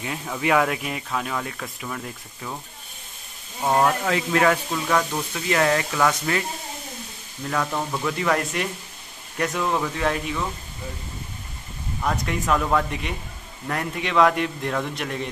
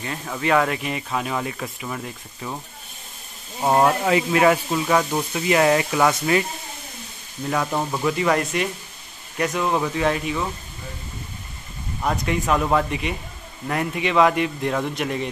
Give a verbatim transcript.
अभी आ रखे हैं खाने वाले कस्टमर, देख सकते हो। और एक मेरा स्कूल का दोस्त भी आया है, क्लासमेट। मिलाता हूँ भगवती भाई से। कैसे हो भगवती भाई, ठीक हो? आज कई सालों बाद दिखे, नाइन्थ के बाद ये देहरादून चले गए।